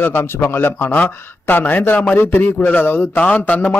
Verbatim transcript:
காமிச்சுப்பாங்கல்ல. ஆனா தான் நயன்தாரா மாதிரியே தெரியக்கூடாது, அதாவது தான் தன்னை